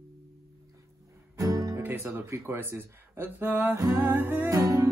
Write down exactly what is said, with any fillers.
Okay, so the pre-chorus is